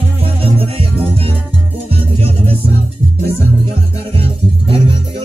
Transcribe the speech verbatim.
(no speech)